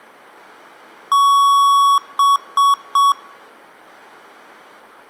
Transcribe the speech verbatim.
(no speech)